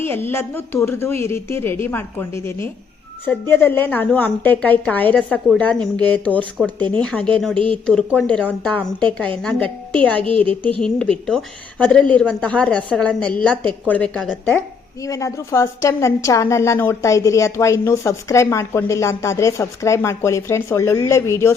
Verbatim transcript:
ಎಲ್ಲದನ್ನೂ ತುರಿದು ಈ ರೀತಿ ರೆಡಿ ಮಾಡ್ಕೊಂಡಿದ್ದೀನಿ. ಸದ್ಯದಲ್ಲೇ ನಾನು ಅಮಟೆಕಾಯಿ ಕಾಯಿ ರಸ ಕೂಡ ನಿಮಗೆ ತೋರಿಸ್ಕೊಡ್ತೀನಿ. ಹಾಗೆ ನೋಡಿ, ತುರ್ಕೊಂಡಿರೋಂಥ ಅಮಟೆಕಾಯನ್ನು ಗಟ್ಟಿಯಾಗಿ ಈ ರೀತಿ ಹಿಂಡ್ಬಿಟ್ಟು ಅದರಲ್ಲಿರುವಂತಹ ರಸಗಳನ್ನೆಲ್ಲ ತೆಕ್ಕೊಳ್ಬೇಕಾಗತ್ತೆ. ನೀವೇನಾದರೂ ಫಸ್ಟ್ ಟೈಮ್ ನನ್ನ ಚಾನಲ್ನ ನೋಡ್ತಾ ಇದ್ದೀರಿ ಅಥವಾ ಇನ್ನೂ ಸಬ್ಸ್ಕ್ರೈಬ್ ಮಾಡ್ಕೊಂಡಿಲ್ಲ ಅಂತಾದರೆ ಸಬ್ಸ್ಕ್ರೈಬ್ ಮಾಡ್ಕೊಳ್ಳಿ ಫ್ರೆಂಡ್ಸ್. ಒಳ್ಳೊಳ್ಳೆ ವೀಡಿಯೋಸ್